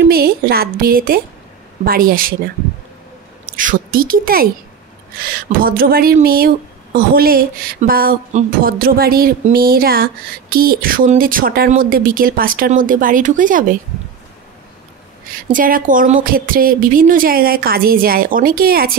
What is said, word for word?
মেয়ে রাত বিরেতে বাড়ি আসে না। সত্যি কি তাই? ভদ্রবাড়ির মেয়ে হলে বা ভদ্রবাড়ির মেয়েরা কি সন্ধে ছটার মধ্যে বিকেল পাঁচটার মধ্যে বাড়ি ঢুকে যাবে? যারা কর্মক্ষেত্রে বিভিন্ন জায়গায় কাজে যায়, অনেকেই আছে